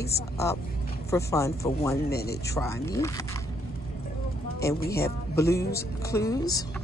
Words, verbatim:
Up for fun for one minute. Try me. And we have Blue's Clues.